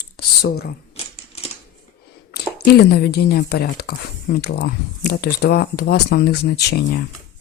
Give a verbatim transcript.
ссора. Или наведение порядков, метла. Да, то есть два, два основных значения.